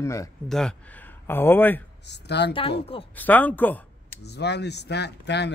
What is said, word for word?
Ime. Da. A ovaj? Stanko. Stanko. Stanko. Zvani sta, Tane.